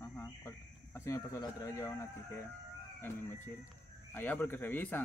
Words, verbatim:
Ajá, así me pasó la otra vez, llevaba una tijera en mi mochila. Allá porque revisan.